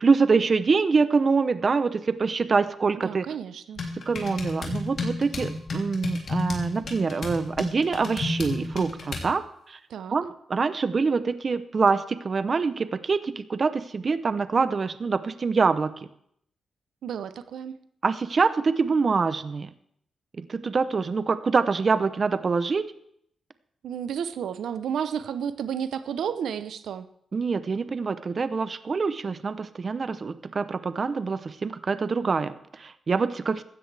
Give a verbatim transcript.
Плюс это еще и деньги экономит, да, вот если посчитать, сколько Да, ты конечно. сэкономила. Ну вот вот эти, м, а, например, в в отделе овощей и фруктов, да, Так. там раньше были вот эти пластиковые маленькие пакетики, куда ты себе там накладываешь, ну, допустим, яблоки. Было такое. А сейчас вот эти бумажные. И ты туда тоже, ну, как куда-то же яблоки надо положить. М, Безусловно. А в бумажных как будто бы не так удобно или что? Нет, я не понимаю, вот когда я была в школе училась, нам постоянно раз вот такая пропаганда была совсем какая-то другая. Я вот се как